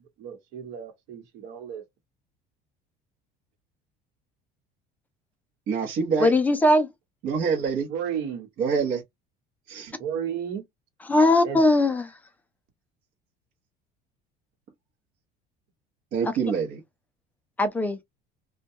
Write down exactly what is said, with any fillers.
Look, she left. See, she don't listen. Now she back. What did you say? Go ahead, lady. Breathe. Go ahead, lady. Breathe. And... Thank okay. you, lady. I breathe.